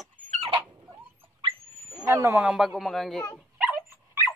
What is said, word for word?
Ngano mga bago maganggi.